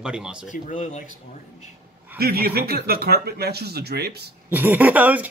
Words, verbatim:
Buddy Monster. He really likes orange. Dude, do you think the carpet matches the drapes? I was